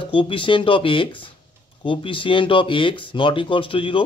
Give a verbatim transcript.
coefficient of x, coefficient of x not equals to zero.